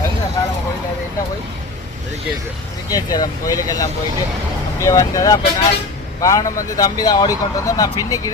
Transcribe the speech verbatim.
காலம் கோயில் அது என்ன கோயில்? திருக்கேஸ்வரம் கோயிலுக்கெல்லாம் போயிட்டு அப்படியே வந்தது. அப்போ நான் வாகனம் வந்து தம்பி தான் ஓடிக்கொண்டு வந்தோம். நான் பின்னிக்கு